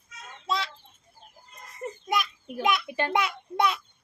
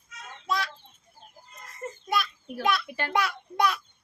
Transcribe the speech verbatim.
ఇగో ఇట్లా